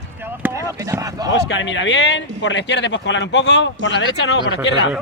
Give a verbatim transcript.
Óscar mira bien. Por la izquierda te puedes colar un poco. Por la derecha no, por la izquierda.